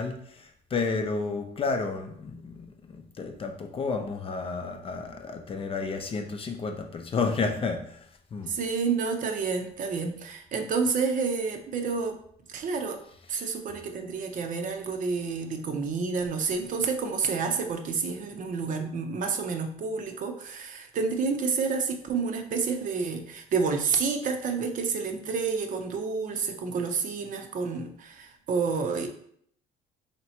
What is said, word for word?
pero claro, tampoco vamos a, a tener ahí a ciento cincuenta personas. Sí, no, está bien, está bien. Entonces, eh, pero claro, se supone que tendría que haber algo de, de comida, no sé, entonces cómo se hace, porque si es en un lugar más o menos público, tendrían que ser así como una especie de, de bolsitas tal vez que se le entregue con dulces, con golosinas, con... o-